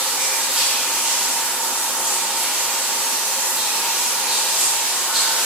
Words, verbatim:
(no speech)